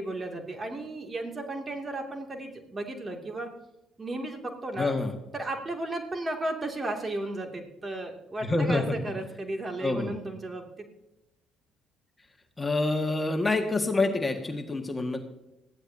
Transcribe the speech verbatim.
बोलल्या जाते आणि यांचं कंटेंट जर आपण कधीच बघितलं किंवा नेहमीच बघतो ना, हां, हां. तर आपल्या बोलण्यात पण नकळत तशी भाषा येऊन जाते. तर वाटतं का असं खरंच कधी झालंय हो, म्हणून हो. तुमच्या बाबतीत? अ, नाही कसं माहिती आहे का ॲक्चुअली तुमचं म्हणणं